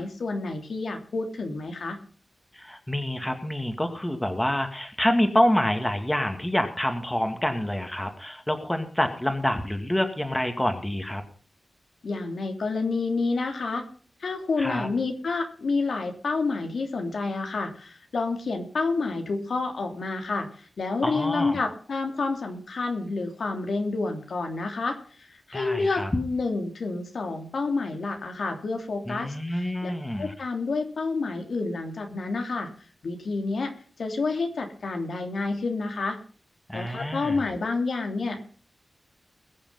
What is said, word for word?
ส่วนไหนที่อยากพูดถึงไหมคะมีครับมีก็คือแบบว่าถ้ามีเป้าหมายหลายอย่างที่อยากทำพร้อมกันเลยอะครับเราควรจัดลำดับหรือเลือกอย่างไรก่อนดีครับอย่างในกรณีนี้นะคะ ถ้าคุคณอ่ะรับมีเป้ามีหลายเป้าหมายที่สนใจอะค่ะลองเขียนเป้าหมายทุกข้อออกมาค่ะ แล้วอ๋อเรียงลำดับตามความสำคัญหรือความเร่งด่วนก่อนนะคะ ให้ได้เลือกครับหนึ่งถึงสองเป้าหมายหลักอะค่ะเพื่อโฟอืกัสแล้วค่อยตามมด้วยเป้าหมายอื่นหลังจากนั้นนะคะวิธีเนี้ยจะช่วยให้จัดการได้ง่ายขึ้นนะคะอแล้วถ้าเป้าหมาายบางอย่างเนี่ย